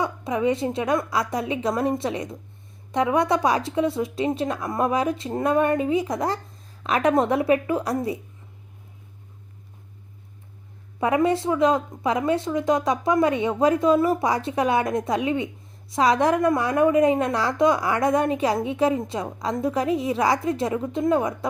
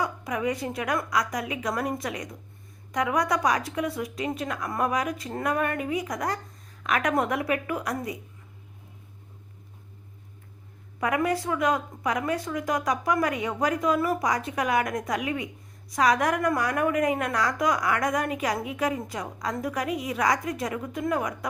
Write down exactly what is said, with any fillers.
ప్రవేశించడం ఆ తల్లి గమనించలేదు. తర్వాత పాచికలు సృష్టించిన అమ్మవారు, చిన్నవాడివి కదా, ఆట మొదలుపెట్టు అంది. పరమేశ్వరుడితో పరమేశ్వరుడితో తప్ప మరి ఎవ్వరితోనూ పాచికలాడని తల్లివి. సాధారణ మానవుడినైన నాతో ఆడదానికి అంగీకరించావు. అందుకని ఈ రాత్రి జరుగుతున్న వర్త